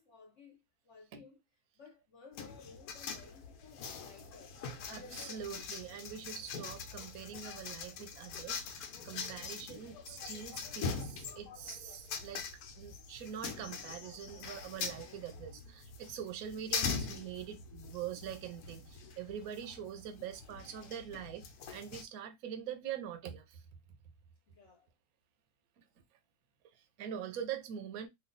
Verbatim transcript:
forgive, forgive, but once we move, the mind becomes lighter. Absolutely, and we should stop comparing our life with others. Comparison steals peace. It's like mm, should not comparison our our life with others. Like social media has made it worse like anything. Everybody shows the best parts of their life, and we start feeling that we are not enough. Yeah, And also that's movement.